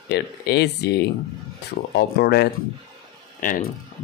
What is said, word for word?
It's easy to operate and